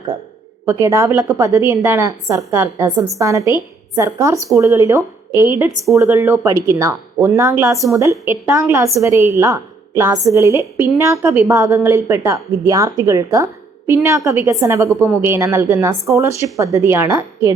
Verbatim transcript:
ഇപ്പോൾ കെടാവിളക്ക് പദ്ധതി എന്താണ്? സർക്കാർ സംസ്ഥാനത്തെ സർക്കാർ സ്കൂളുകളിലോ എയ്ഡഡ് സ്കൂളുകളിലോ പഠിക്കുന്ന ഒന്നാം ക്ലാസ് മുതൽ എട്ടാം ക്ലാസ് വരെയുള്ള ക്ലാസ്സുകളിലെ പിന്നാക്ക വിഭാഗങ്ങളിൽപ്പെട്ട വിദ്യാർത്ഥികൾക്ക് പിന്നാക്ക വികസന വകുപ്പ് മുഖേന നൽകുന്ന സ്കോളർഷിപ്പ് പദ്ധതിയാണ്